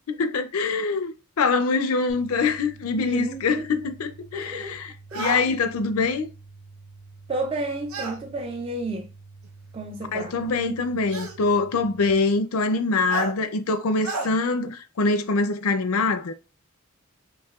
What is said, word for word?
Falamos junta, me belisca. E aí, tá tudo bem? Tô bem, tô muito bem. E aí? Como você Ai, tô tá? bem também. Tô, tô bem, tô animada e tô começando. Quando a gente começa a ficar animada,